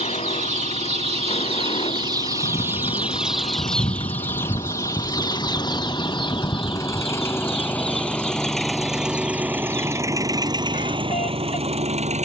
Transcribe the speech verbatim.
(no speech)